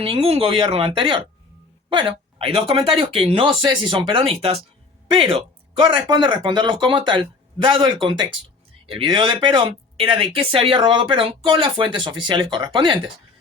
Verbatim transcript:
ningún gobierno anterior. Bueno, hay dos comentarios que no sé si son peronistas, pero corresponde responderlos como tal, dado el contexto. El video de Perón era de qué se había robado Perón con las fuentes oficiales correspondientes.